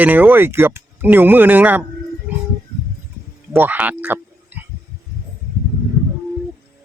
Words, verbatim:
นี่โอ้ยเกือบนิ้วมือนึงนะครับบ่หักครับ